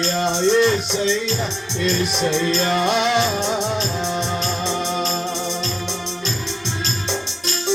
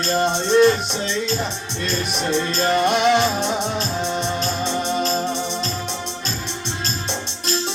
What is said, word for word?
యేసయ్యా యేసయ్యా